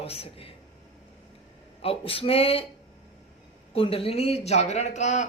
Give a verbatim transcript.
अवश्य है। अब उसमें कुंडलिनी जागरण का